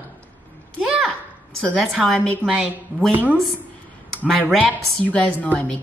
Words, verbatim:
Yeah. So that's how I make my wings. My wraps, you guys know I make